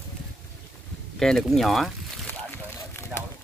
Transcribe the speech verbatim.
Cây này cũng nhỏ.